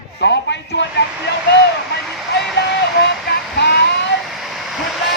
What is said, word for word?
ต่อไปจวดอย่างเดียวเลยไม่มีไอ้แล้วออกจากขาวขึ้นแล้ว